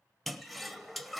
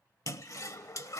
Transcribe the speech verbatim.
(no speech)